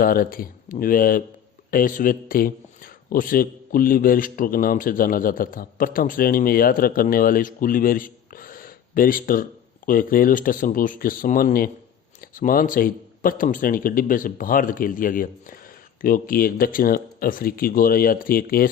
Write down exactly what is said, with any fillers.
जा रहे थे। वह ऐश्वेत थे, उसे कुली बैरिस्टर के नाम से जाना जाता था। प्रथम श्रेणी में यात्रा करने वाले इस कुली बैरिस्टर को एक रेलवे स्टेशन पर उसके सामान्य सामान सहित प्रथम श्रेणी के डिब्बे से बाहर धकेल दिया गया, क्योंकि एक दक्षिण अफ्रीकी गोरा यात्री एक